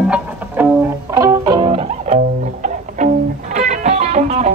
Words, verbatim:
(no speech)